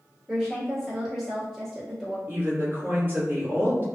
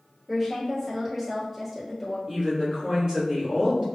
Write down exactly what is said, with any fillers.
Grushenka settled herself just at the door. Even the coins of the old